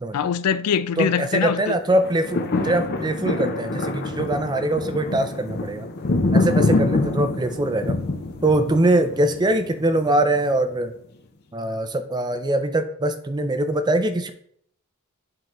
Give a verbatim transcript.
समझ हाँ, लो। उस टाइप की तो एक्टिविटीज हम रखते ऐसे हैं ना करते हैं उसको। ना, थोड़ा प्लेफुल, थोड़ा प्लेफुल करते हैं, जैसे कि जो गाना हारेगा उसे कोई टास्क करना पड़ेगा, ऐसे वैसे कर लेते हैं, थोड़ा प्लेफुल रहेगा। तो तुमने गेस किया कि कितने लोग आ रहे हैं, और आ, सब आ, ये अभी तक बस तुमने मेरे को बताया कि किसी